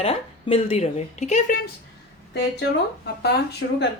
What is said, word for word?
ਮਿਲਦੀ ਰਹੇ। ਠੀਕ ਹੈ ਫਰੈਂਡਸ, ਤੇ ਚਲੋ ਆਪਾਂ ਸ਼ੁਰੂ ਕਰਦੇ